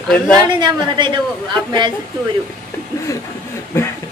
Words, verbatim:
അതാണ് ഞാൻ പറഞ്ഞത്. അതിന്റെ മേശത്ത് വരും.